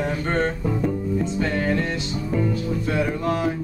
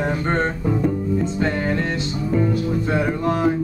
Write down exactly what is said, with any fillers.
Remember in Spanish, Federline.